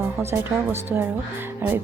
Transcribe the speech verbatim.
সজাই থোৱাৰ বস্তু আৰু আৰু